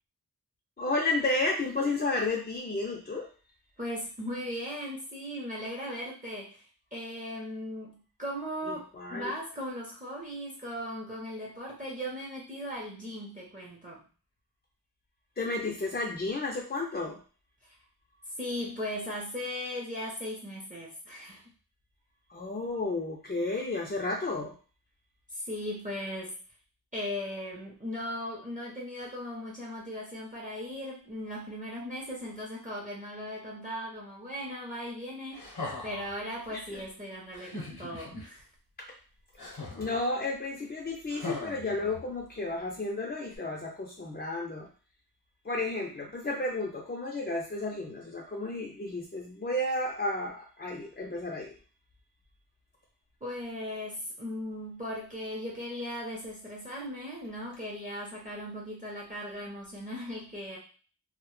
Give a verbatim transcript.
Hola Andrea, tiempo sin saber de ti, bien, ¿y tú? Pues muy bien, sí, me alegra verte. Em, ¿cómo Igual. vas con los hobbies, con, con el deporte? Yo me he metido al gym, te cuento. ¿Te metiste al gym hace cuánto? Sí, pues hace ya seis meses. Oh, ok, hace rato. Sí, pues em, no, no he tenido como mucha motivación para ir en los primeros meses, entonces como que no lo he contado como bueno, va y viene, pero ahora pues sí estoy dándole con todo. No, el principio es difícil, pero ya luego como que vas haciéndolo y te vas acostumbrando. Por ejemplo, pues te pregunto, ¿cómo llegaste al gimnasio? O sea, ¿cómo di- dijiste, voy a, a, a ir, a empezar a ir? Pues mm, porque yo quería desestresarme, ¿no? Quería sacar un poquito la carga emocional que